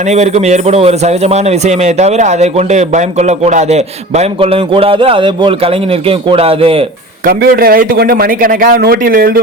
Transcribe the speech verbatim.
அனைவருக்கும் ஏற்படும் ஒரு சகஜமான விஷயமே தவிர அதை கொண்டு பயம் கொள்ளக்கூடாது, பயம் கொள்ளவும் கூடாது, அதே போல் கலங்கி நிற்கவும் கூடாது. கம்ப்யூட்டரை வைத்துக்கொண்டு மணிக்கணக்காக நோட்டில் எழுது